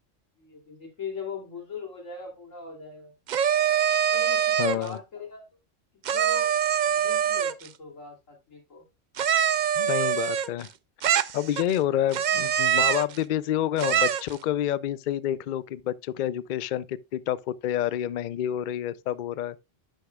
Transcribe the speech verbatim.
ये भी फिर जब वो बुजुर्ग हो जाएगा, बूढ़ा हो जाएगा, तब वो कितना हाँ। याद करेगा, तो कितना वो दिल से महसूस होगा उस आदमी को। सही बात है। अब यही हो रहा है, माँ बाप भी बिजी हो गए और बच्चों का भी अभी से ही देख लो कि बच्चों के एजुकेशन कितनी टफ होते जा रही है, महंगी हो रही है, सब हो रहा है।